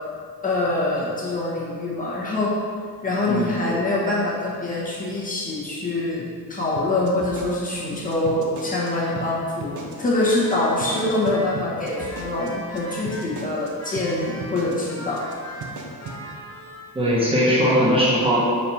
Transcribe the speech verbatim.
呃，这种领域嘛，然后然后你还没有办法跟别人去一起去讨论，或者说是寻求相关的帮助，特别是导师都没有办法给出那种很具体的建议或者指导。对，所以说很多时候